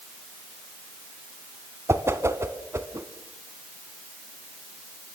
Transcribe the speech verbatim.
(no speech)